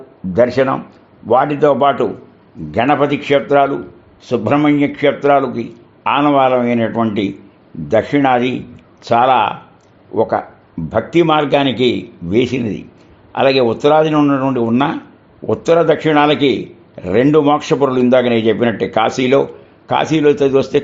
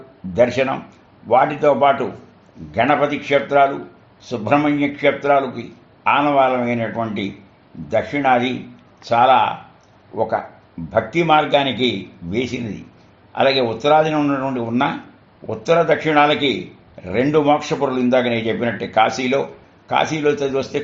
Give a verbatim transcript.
దర్శనం, వాటితో పాటు గణపతి క్షేత్రాలు, సుబ్రహ్మణ్య క్షేత్రాలకి ఆనవాలమైనటువంటి దక్షిణాది చాలా ఒక భక్తి మార్గానికి వేసినది. అలాగే ఉత్తరాదిని ఉన్నటువంటి ఉన్న ఉత్తర దక్షిణాలకి రెండు మోక్షపురులు ఇందాక నేను చెప్పినట్టే కాశీలో కాశీలో చదివి వస్తే